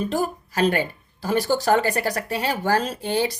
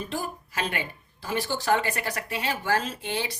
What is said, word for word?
Into hundred. तो हम इसको सॉल्व कैसे कर सकते हैं, वन एट